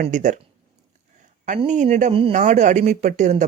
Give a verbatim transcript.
பண்டிதர். அந்நியனிடம் நாடு அடிமைப்பட்டிருந்த